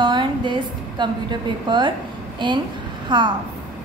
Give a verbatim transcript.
Turn this computer paper in half.